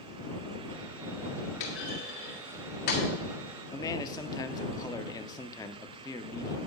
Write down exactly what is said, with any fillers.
A man is sometimes a colored and sometimes a clear medium.